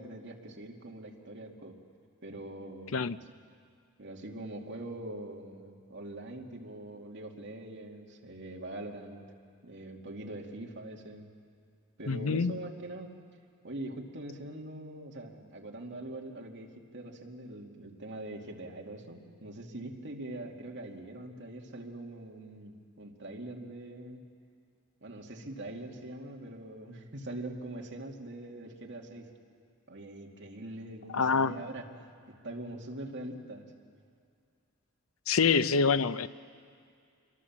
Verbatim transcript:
tendrías que seguir como la historia del juego. Pero, Claro. pero así como juego online, tipo League of Legends, eh, Valorant, eh, un poquito de FIFA a veces. Pero Ujú. eso más que nada. Oye, y justo mencionando, o sea, acotando algo al- a lo que dijiste recién del, del tema de G T A y todo eso. No sé si viste que ah, creo que ayer o antes de ayer salió como un, un tráiler de. Bueno, no sé si tráiler se llama, pero salieron como escenas de, del G T A seis. Oye, increíble cómo se Ah, ve ahora. Está como súper realista, así. sí, sí, bueno.